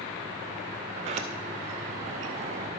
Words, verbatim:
(no speech)